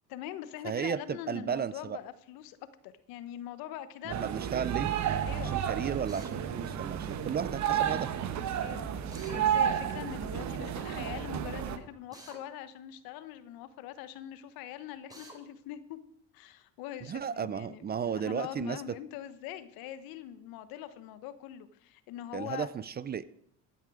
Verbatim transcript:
تمام، بس احنا كده فهي قلبنا بتبقى ان الموضوع البالانس بقى بقى. فلوس اكتر، يعني الموضوع بقى ما احنا كده. بنشتغل ليه؟ عشان ايوه. كارير ولا عشان فلوس ولا عشان كل واحد حسب هدفه. بس هي الفكرة ان دلوقتي اسلوب الحياة لمجرد ان احنا بنوفر وقت عشان نشتغل، مش بنوفر وقت عشان نشوف عيالنا اللي احنا خلفناهم. وهيشوف لا، ما هو يعني ما هو دلوقتي هنقعد الناس معاهم بت... امتى وازاي؟ فهي دي المعضلة في الموضوع كله، ان هو الهدف من الشغل